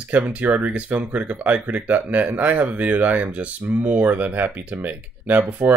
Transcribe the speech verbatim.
Kevin T. Rodriguez, film critic of i critic dot net, and I have a video that I am just more than happy to make. Now, before